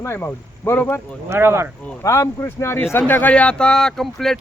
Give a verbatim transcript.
नाही माऊली, बरोबर बरोबर. रामकृष्ण हरी. संध्याकाळी आता कंप्लीट